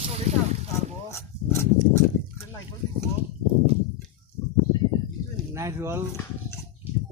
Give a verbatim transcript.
natural